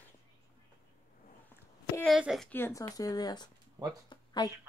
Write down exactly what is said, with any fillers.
Yes, experience aus C S. What? Hi.